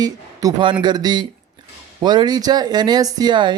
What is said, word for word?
तुफान गर्दी. वरळीच्या N S C I